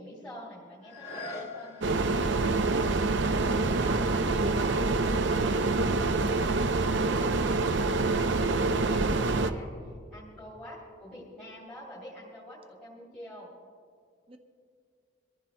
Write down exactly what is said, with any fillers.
Mỹ Sơn này, bạn nghe tiếng Mỹ Sơn. Angkor Wat của Việt Nam đó, và biết Angkor Wat của Campuchia không?